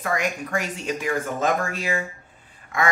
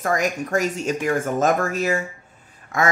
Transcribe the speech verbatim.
start acting crazy if there is a lover here.